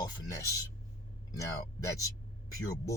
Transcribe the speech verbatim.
or finesse. Now, that's pure bull.